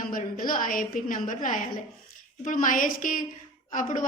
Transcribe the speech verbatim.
Number ఉంటుందో ఆ epic number రాయాలి. ఇప్పుడు మహేష్కి అప్పుడు